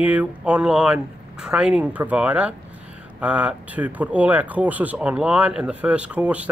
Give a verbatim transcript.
new online training provider uh, to put all our courses online, and the first course